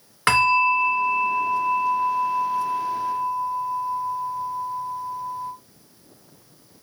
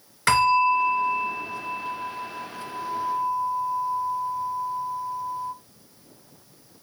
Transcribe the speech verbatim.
(no speech)